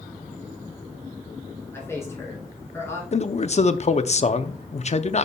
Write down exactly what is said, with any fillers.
I faced her. her off- In the words of the poet's song, which I do not